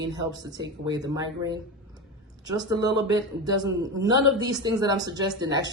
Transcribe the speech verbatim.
It helps to take away the migraine just a little bit. It doesn't, none of these things that I'm suggesting actually